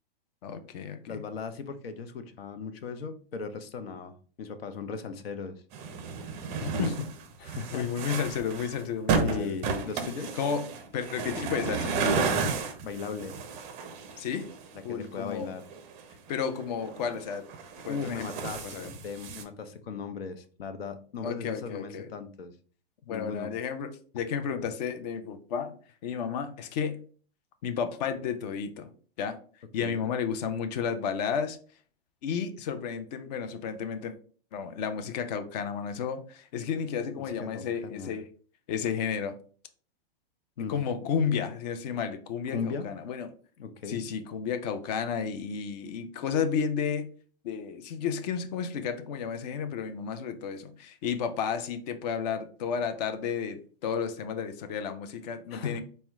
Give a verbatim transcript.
Ok, ok. Las baladas sí porque ellos escuchaban mucho eso, pero el resto no. Mis papás son resalseros. Muy, muy, muy salsero, muy salsero, muy salsero. ¿Y los tuyos? ¿Cómo? ¿Pero qué tipo de salsa? Bailable, ¿Sí? la que Uy, se pueda como... bailar. Pero como, ¿cuál? O sea, por Uh, un me ejemplo, para saber. mataste, me mataste con nombres. La verdad, nombres Ok, de ok, salsas no me ok. sé tantos. Bueno, bueno, ya Ninguno. que me, pre- ya que me preguntaste de mi papá y mi mamá, es que mi papá es de todito, ¿ya? Ok. Y a mi mamá le gustan mucho las baladas y sorprendente, bueno, sorprendentemente, no, la música caucana, mano, eso, es que ni siquiera sé cómo se Música llama ese, caucana. ese, ese género. Mm, Como cumbia, si no estoy mal, cumbia ¿Cumbia? caucana. Bueno, Ok. sí, sí, cumbia caucana y, y cosas bien de, de... Sí, yo es que no sé cómo explicarte cómo llama ese género, pero mi mamá sobre todo eso. Y mi papá sí te puede hablar toda la tarde de todos los temas de la historia de la música. No tiene